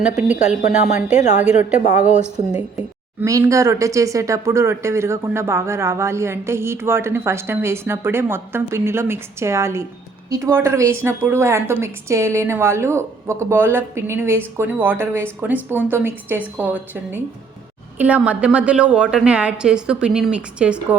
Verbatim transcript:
జొన్నపిండి కలిపినామంటే రాగి రొట్టె బాగా వస్తుంది. మెయిన్గా రొట్టె చేసేటప్పుడు రొట్టె విరగకుండా బాగా రావాలి అంటే హీట్ వాటర్ని ఫస్ట్ టైం వేసినప్పుడే మొత్తం పిండిలో మిక్స్ చేయాలి. హీట్ వాటర్ వేసినప్పుడు హ్యాండ్తో మిక్స్ చేయలేని వాళ్ళు ఒక బౌల్లో పిండిని వేసుకొని వాటర్ వేసుకొని స్పూన్తో మిక్స్ చేసుకోవచ్చండి. ఇలా మధ్య మధ్యలో వాటర్ని యాడ్ చేస్తూ పిండిని మిక్స్ చేసుకోవాలి.